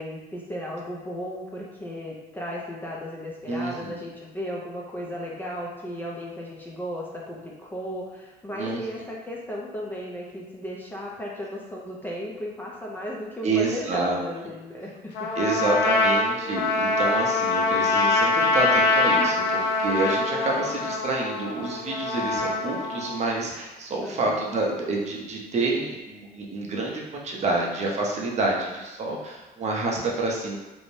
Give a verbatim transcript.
esperar algo bom, porque traz risadas inesperadas, a Isso. gente vê alguma coisa legal que alguém que a gente gosta publicou, mas tem Isso. essa questão também, né, que se deixar perde a noção do tempo e passa mais do que o planejado, Exato. assim, né. Exatamente. Então, assim, eu preciso sempre estar atento a isso, porque a gente acaba se distraindo. Os vídeos, eles são curtos, mas só o fato da eh, de de ter em em grande quantidade, a facilidade de só um arrasta para cima